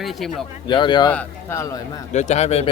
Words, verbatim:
ไม่ได้ชิมหรอกเดี๋ยวเดี๋ยวถ้าอร่อยมากเดี๋ยวจะให้ไป